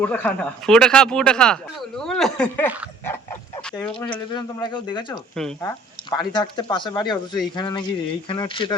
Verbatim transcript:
পুরোটা খা না, পুরোটা খা, পুরোটা খা। এইরকম সেলিব্রেশন তোমরা কেউ দেখেছো? হ্যাঁ, বাড়ি থাকতে পাশে বাড়ি, অথচ এইখানে নাকি এইখানে হচ্ছে এটা